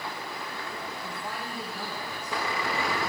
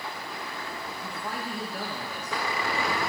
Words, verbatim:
Why you didn't know this?